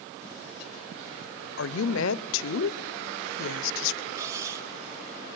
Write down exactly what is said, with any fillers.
Are you mad too? He asked his friend.